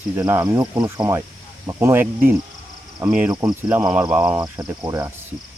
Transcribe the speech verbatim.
যে না আমিও কোনো সময় বা কোনো একদিন আমি এরকম ছিলাম, আমার বাবা মার সাথে করে আসছি।